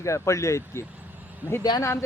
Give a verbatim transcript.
पडली आहेत की नाही द्या ना आमच्या